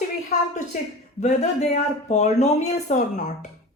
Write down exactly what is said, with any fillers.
we have to check whether they are polynomials or not.